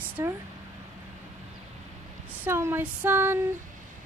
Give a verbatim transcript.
So my son